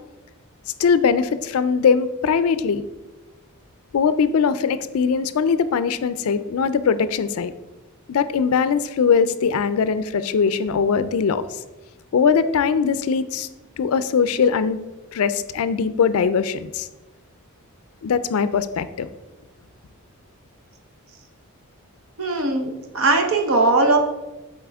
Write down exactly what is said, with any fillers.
still benefits from them privately. Poor people often experience only the punishment side, not the protection side. That imbalance fuels the anger and frustration over the loss. Over the time, this leads to a social unrest and deeper diversions. That's my perspective. Hmm, I think all of